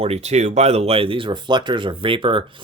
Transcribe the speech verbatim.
forty-two. By the way, these reflectors are vapor